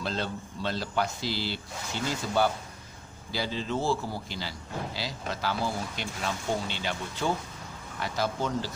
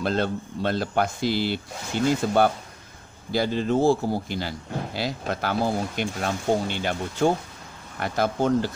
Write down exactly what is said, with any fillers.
melepasi sini sebab dia ada dua kemungkinan. Eh, pertama mungkin pelampung ni dah bocor ataupun